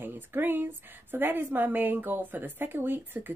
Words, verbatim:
Greens. So that is my main goal for the second week, to